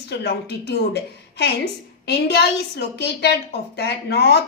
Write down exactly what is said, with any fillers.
longitude. Hence, India is located of the north